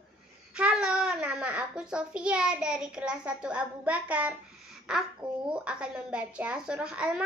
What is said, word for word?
Halo, nama aku Sofia dari kelas satu Abu Bakar. Aku akan membaca surah Al-Maidah.